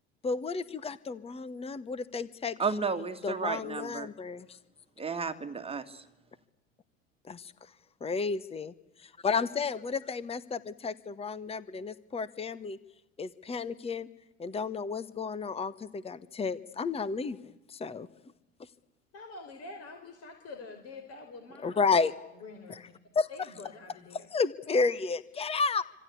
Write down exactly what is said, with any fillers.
But what if you got the wrong number? What if they text Oh, no, it's the, the right number. Numbers? It happened to us. That's crazy. But I'm saying, what if they messed up and text the wrong number? Then this poor family is panicking and don't know what's going on, all because they got a text. I'm not leaving, so. Not only that, I wish I could have did that with my right. Greener. Period. Get out.